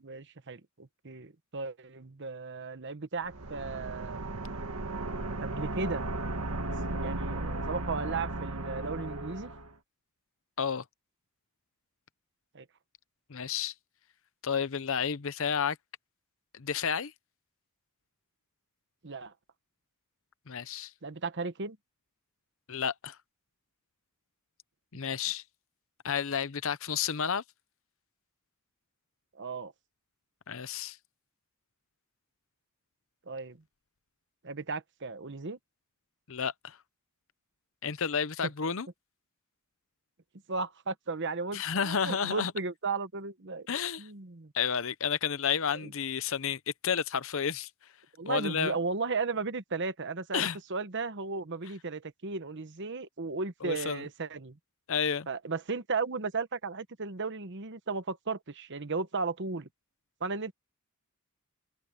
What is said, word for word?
ماشي حلو اوكي. طيب آه، اللعيب بتاعك آه، قبل كده يعني سبق وأن لعب في الدوري الانجليزي؟ اه. حلو. ماشي. طيب اللعيب بتاعك دفاعي؟ لا. ماشي. اللعيب بتاعك هاري كين؟ لا. ماشي. هل اللعيب بتاعك في نص الملعب؟ اه. ماشي. طيب اللعيب بتاعك آه، اوليزي؟ لا. انت اللعيب بتاعك برونو؟ صح. طب يعني بص، بص جبتها على طول ازاي. ايوه عليك، انا كان اللعيب عندي سنين التالت حرفيا. هو ده والله اللي والله انا ما بين الثلاثه، انا سالت السؤال ده هو ما بين ثلاثه، كين اوليزي وقلت هو آه، سن. ثاني. ايوه. ف- بس انت اول ما سالتك على حته الدوري الانجليزي انت ما فكرتش يعني، جاوبت على طول. معنى ان انت